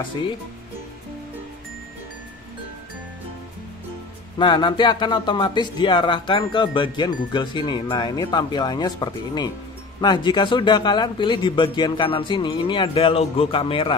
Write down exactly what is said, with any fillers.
kasih. Nah, nanti akan otomatis diarahkan ke bagian Google sini. Nah, ini tampilannya seperti ini. Nah, jika sudah, kalian pilih di bagian kanan sini, ini ada logo kamera.